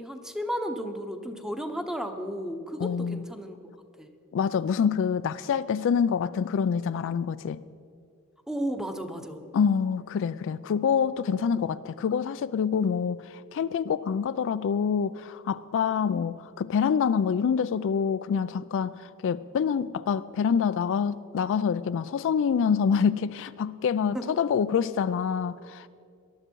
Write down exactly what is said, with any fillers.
한 칠만 원 정도로 좀 저렴하더라고. 그것도 어. 괜찮은 것 같아. 맞아. 무슨 그 낚시할 때 쓰는 것 같은 그런 의자 말하는 거지. 오, 맞아, 맞아. 어, 그래, 그래. 그것도 괜찮은 것 같아. 그거 사실 그리고 뭐 캠핑 꼭 안 가더라도 아빠 뭐 그 베란다나 뭐 이런 데서도 그냥 잠깐 이렇게 맨날 아빠 베란다 나가 나가서 이렇게 막 서성이면서 막 이렇게 밖에 막 쳐다보고 그러시잖아.